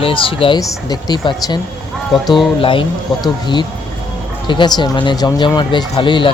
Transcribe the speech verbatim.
এসেছি গাইস, দেখতেই পাচ্ছেন কত লাইন, কত ভিড়। ঠিক আছে, মানে জমজমাট বেশ ভালোই লাগছে।